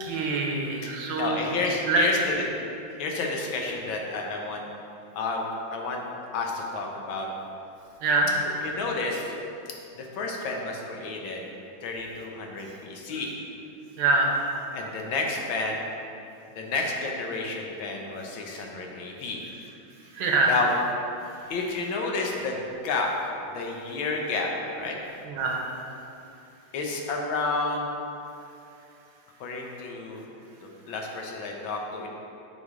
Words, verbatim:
Okay, Now, so here's here's let's the here's a discussion that I, I want uh, I want us to talk about. yeah. So you notice the first pen was created thirty-two hundred B C, Yeah. and the next pen, the next generation pen was six hundred A D. Yeah. Now, if you notice the gap, the year gap, right? Yeah. It's around, according to the last person I talked to,